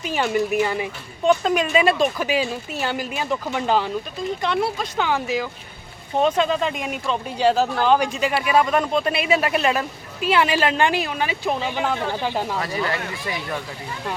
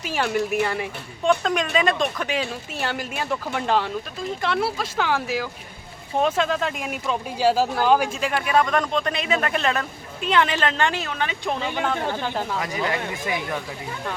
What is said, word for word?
ਧੀਆਂ ਮਿਲਦੀਆਂ ਨੇ, ਪੁੱਤ ਮਿਲਦੇ ਨੇ ਦੁੱਖ ਦੇਣ ਨੂੰ, ਧੀਆਂ ਮਿਲਦੀਆਂ ਦੁੱਖ ਵੰਡਾਉਣ ਨੂੰ, ਤੇ ਤੁਸੀਂ ਕਾਹਨੂੰ ਪਛਤਾਉਂਦੇ ਹੋ? ਹੋ ਸਕਦਾ ਤੁਹਾਡੀ ਇੰਨੀ ਪ੍ਰੋਪਰਟੀ ਜਾਇਦਾਦ ਨਾ ਹੋਵੇ ਜਿਹਦੇ ਕਰਕੇ ਰੱਬ ਤੁਹਾਨੂੰ ਪੁੱਤ ਨਹੀਂ ਦਿੰਦਾ ਕਿ ਲੜਨ। ਧੀਆਂ ਨੇ ਲੜਨਾ ਨਹੀਂ, ਉਹਨਾਂ ਨੇ ਚੋਣਾ ਬਣਾ ਦੇਣਾ ਤੁਹਾਡਾ ਨਾਮ। ਹਾਂਜੀ ਸਹੀ ਗੱਲ ਤੁਹਾਡੀ।